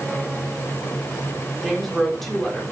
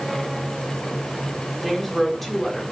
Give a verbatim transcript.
James wrote two letters.